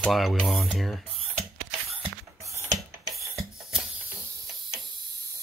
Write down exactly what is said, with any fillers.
flywheel on here.